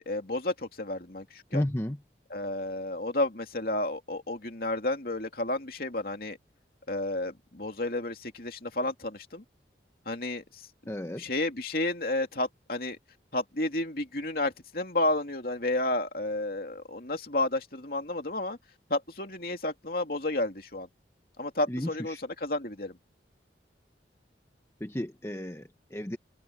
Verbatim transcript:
Eee, boza çok severdim ben Hı küçükken. hı. Eee, o da mesela o o günlerden böyle kalan bir şey bana. Hani, eee, bozayla böyle sekiz yaşında falan tanıştım. Hani, s Evet. şeye bir şeyin, eee, tat hani, tatlı yediğim bir günün ertesine mi bağlanıyordu, hani, veya, eee, onu nasıl bağdaştırdığımı anlamadım ama tatlı sorunca niyeyse aklıma boza geldi şu an. Ama tatlı soracak İlginçmiş. olursan da kazandibi derim. Peki, eee, evde